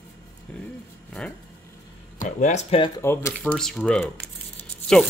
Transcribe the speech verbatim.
Okay. All right. All right, last pack of the first row. So